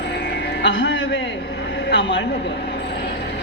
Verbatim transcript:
আহা এবে আমাৰ লগত